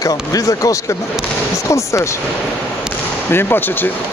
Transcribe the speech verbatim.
Widzę koszkę, skąd chcesz? Nie patrzę, czy